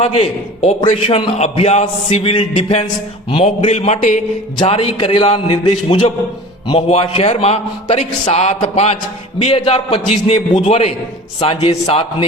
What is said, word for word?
વિભાગે ઓપરેશન અભ્યાસ civil defence mock drill માટે જારી કરેલા નિર્દેશ મુજબ મહુવા શહેરમાં તારીખ સાત પાંચ બે હજાર પચીસ ને બુધવારે સાંજે સાત ને